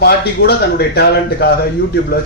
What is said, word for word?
பாட்டி கூட தன்னுடைய டேலண்ட்டுக்காக யூடியூப்ல